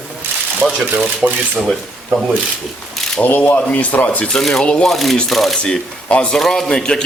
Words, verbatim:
Бачите, от повісили табличку. Голова адміністрації. Це не голова адміністрації, а зрадник, який